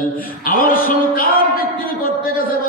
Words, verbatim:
আমার সন্তান বিক্রি করতে গেছে